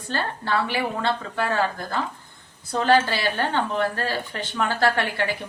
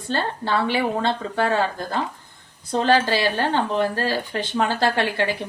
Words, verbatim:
நாங்களே ஓனாக ப்ரிப்பேர் ஆகிறது தான். சோலார் ட்ரையரில் நம்ம வந்து ஃப்ரெஷ் மணத்தக்காளி கிடைக்கும்